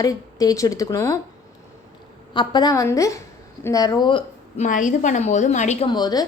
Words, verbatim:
மாதிரி தேய்ச்சி எடுத்துக்கணும். அப்போ தான் வந்து இந்த ரோ ம இது பண்ணும்போது மடிக்கும் போது